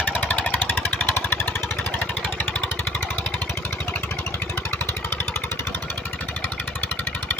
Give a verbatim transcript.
(no speech)